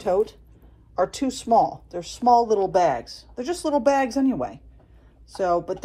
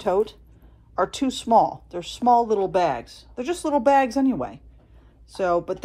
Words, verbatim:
tote are too small. They're small little bags. They're just little bags anyway. So, but